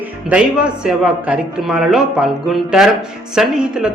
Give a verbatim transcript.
దైవ సేవా కార్యక్రమాలలో పాల్గొంటారు. సన్నిహితుల